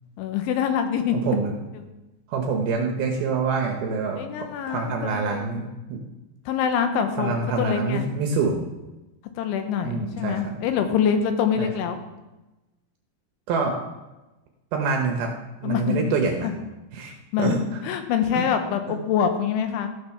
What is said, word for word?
เออก็น่ารักดีของผมของผมเลี้ยงเลี้ยงชิวาว่าไงก็เลยแบบเอ้ยน่ารักพังทำลายล้างทำลายล้างกับเขากำลังเขาตัวทำลายล้างเล็กไงมิมิสูเขาตัวเล็กหน่อยอืมใช่ไหมใช่ครับเอ๊ะหรือคุณเล็กแล้วตัวไม่เล็กแล้วใช่ก็ประมาณหนึงครับประมาณ มันยังไม่ได้ตัวใหญ่มาก มันมันแค่แบบแบบอวบๆนี้ไหมคะ